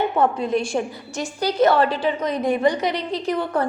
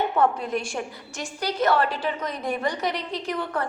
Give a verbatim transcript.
population, जिससे कि auditor को इनेबल करेंगे कि वो